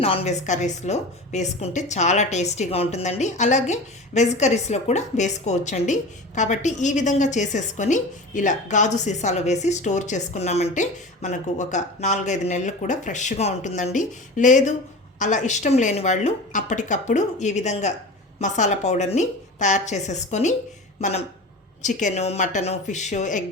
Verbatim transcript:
Non veg కర్రీస్లో వేసుకుంటే చాలా టేస్టీగా ఉంటుందండి. అలాగే వెజ్ కర్రీస్లో కూడా వేసుకోవచ్చండి. కాబట్టి ఈ విధంగా చేసేసుకొని ఇలా గాజు సీసాలో వేసి స్టోర్ చేసుకున్నామంటే మనకు ఒక నాలుగైదు నెలలు కూడా ఫ్రెష్గా ఉంటుందండి. లేదు అలా ఇష్టం లేని వాళ్ళు అప్పటికప్పుడు ఈ విధంగా మసాలా పౌడర్ని తయారు చేసేసుకొని మనం చికెను, మటను, ఫిష్, ఎగ్